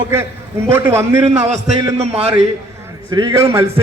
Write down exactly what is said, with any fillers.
ഒക്കെ മുമ്പോട്ട് വന്നിരുന്ന അവസ്ഥയിൽ നിന്നും മാറി സ്ത്രീകൾ മത്സരി